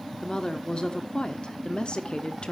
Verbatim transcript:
The mother was of a quiet, domesticated